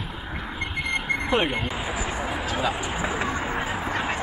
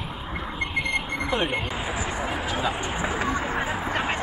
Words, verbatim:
特有。真的。